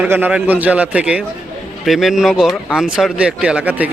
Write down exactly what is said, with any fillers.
নারায়ণগঞ্জ জেলা থেকে প্রেমের নগর আনসারদি একটি এলাকা থেকে